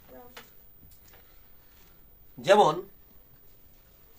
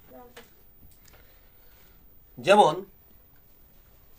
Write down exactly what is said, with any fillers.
যেমন